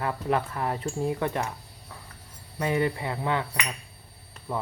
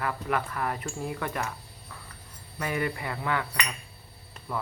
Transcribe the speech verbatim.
ครับราคาชุดนี้ก็จะไม่ได้แพงมากนะครับ